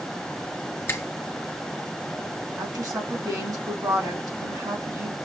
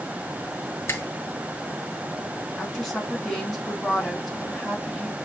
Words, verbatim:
After supper games were brought out, and happy